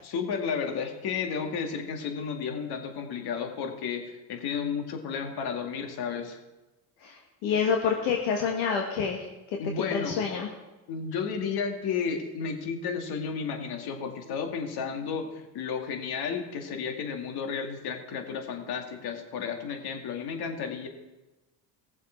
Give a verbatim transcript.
Súper, la verdad es que tengo que decir que han sido unos días un tanto complicados porque he tenido muchos problemas para dormir, ¿sabes? ¿Y eso por qué? ¿Qué has soñado? ¿Qué? ¿Qué te quita el Bueno, sueño? yo diría que me quita el sueño mi imaginación porque he estado pensando lo genial que sería que en el mundo real existieran criaturas fantásticas. Por darte un ejemplo, a mí me encantaría